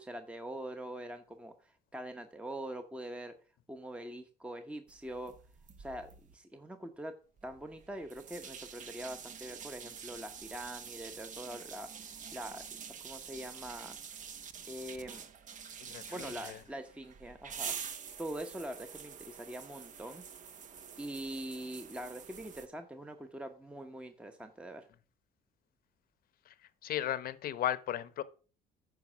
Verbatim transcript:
eran de oro, eran como cadenas de oro, pude ver un obelisco egipcio. O sea, es una cultura tan bonita. Yo creo que me sorprendería bastante ver, por ejemplo, las pirámides, ver toda la, la, ¿cómo se llama? Eh, bueno, la, la esfinge, ajá. Todo eso la verdad es que me interesaría un montón. Y la verdad es que es bien interesante, es una cultura muy, muy interesante de ver. Sí, realmente igual, por ejemplo,